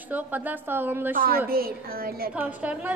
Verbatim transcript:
İşte o kadar sağlamlaşıyor. Kadir öyle. Taşların